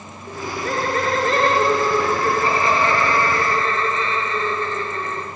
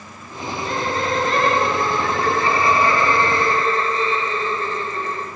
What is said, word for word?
(no speech)